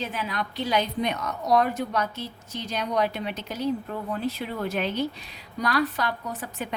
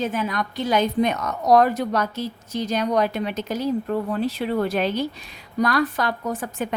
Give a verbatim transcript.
Then आपकी life में और जो बाकी चीज़ें हैं वो ऑटोमेटिकली इम्प्रूव होनी शुरू हो जाएगी। माफ़ आपको सबसे